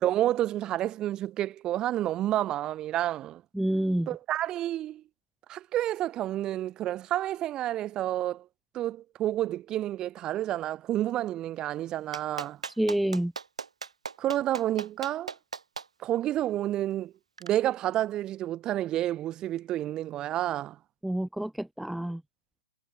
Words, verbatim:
영어도 좀 잘했으면 좋겠고 하는 엄마 마음이랑 또 음. 딸이 학교에서 겪는 그런 사회생활에서 또 보고 느끼는 게 다르잖아. 공부만 있는 게 아니잖아. 그치. 그러다 보니까 거기서 오는 내가 받아들이지 못하는 얘의 모습이 또 있는 거야. 어 그렇겠다.